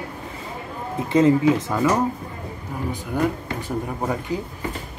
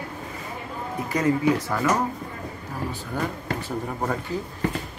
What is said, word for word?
Y qué limpieza, ¿no? Vamos a ver, vamos a entrar por aquí.